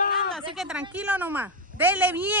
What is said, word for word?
Así que tranquilo nomás. Dele bien.